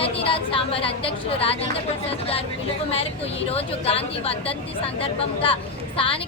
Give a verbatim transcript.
Panchayati Raj chamber అధ్యక్షులు రాజేంద్ర ప్రసాద్ గారి పిలుపు మేరకు ఈరోజు గాంధీ వర్ధంతి సందర్భంగా స్థానిక